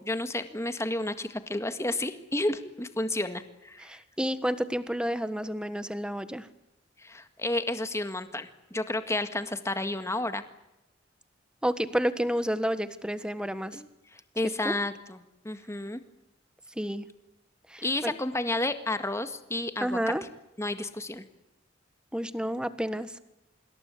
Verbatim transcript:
Yo no sé, me salió una chica que lo hacía así y me funciona. ¿Y cuánto tiempo lo dejas más o menos en la olla? Eh, eso sí, un montón. Yo creo que alcanza a estar ahí una hora. Ok, por lo que no usas la olla express se demora más, ¿cierto? Exacto. Ujú. Sí. Y se Bueno, acompaña de arroz y ajá. aguacate. No hay discusión. Uy, no, apenas.